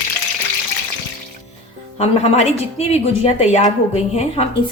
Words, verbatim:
हम हमारी जितनी भी गुजिया तैयार हो गई हैं, हम इस